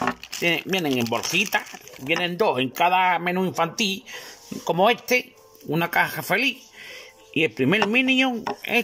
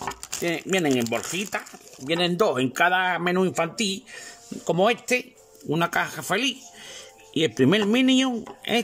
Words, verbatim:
Vienen en bolsitas, vienen dos en cada menú infantil, como este, una caja feliz. Y el primer Minion es